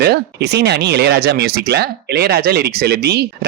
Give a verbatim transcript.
இசைஞானி இளையராஜா மியூசிக்ல இளையராஜா லிரிக்ஸ் எழுதி